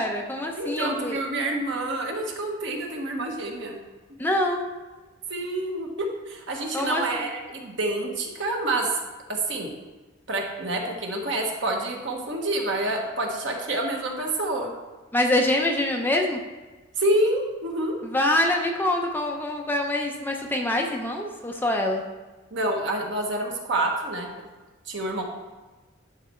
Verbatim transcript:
Cara, como assim? Então, porque minha irmã... Eu não te contei que eu tenho uma irmã gêmea. Não. Sim. A gente como não assim? É idêntica, mas, assim, pra, né, pra quem não conhece, pode confundir, vai, pode achar que é a mesma pessoa. Mas é gêmea, gêmea mesmo? Sim. Uhum. Vale, me conta como, como é isso. Mas tu tem mais irmãos ou só ela? Não, nós éramos quatro, né? Tinha um irmão.